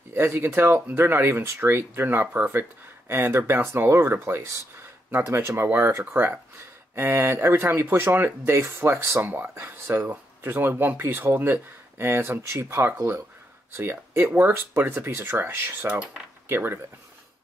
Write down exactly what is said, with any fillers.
As you can tell, they're not even straight, they're not perfect, and they're bouncing all over the place. Not to mention my wires are crap. And every time you push on it, they flex somewhat. So there's only one piece holding it and some cheap hot glue. So yeah, it works, but it's a piece of trash. So get rid of it.